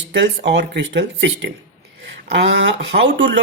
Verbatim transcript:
crystals or crystal system. Uh, how to learn